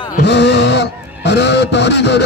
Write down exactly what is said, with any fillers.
अरे ताड़ी दे